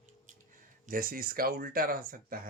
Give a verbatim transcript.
जैसे इसका उल्टा रह सकता है,